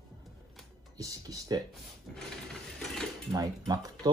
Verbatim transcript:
意識して巻くと